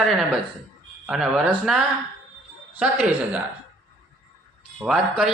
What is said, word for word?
એને બચશે અને વર્ષના છત્રીસ હજાર. વાત કરીએ